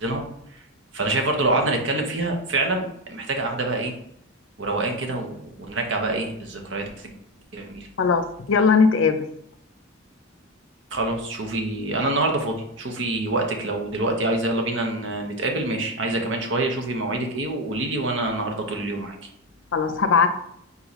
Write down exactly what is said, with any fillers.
منظمه. فانا شايف برضو لو قعدنا نتكلم فيها فعلا محتاجه قعده بقى ايه وروقان كده و- ونرجع بقى ايه الذكريات الجميله. خلاص، يلا نتقابل. خلاص شوفي انا النهارده فاضي، شوفي وقتك لو دلوقتي عايزه يلا بينا ن- نتقابل ماشي، عايزه كمان شويه شوفي مواعيدك ايه وقولي لي وانا النهارده طول اليوم معاكي. خلاص، هبعت.